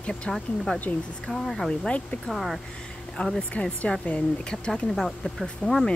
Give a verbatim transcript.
kept talking about James's car, how he liked the car, all this kind of stuff, and kept talking about the performance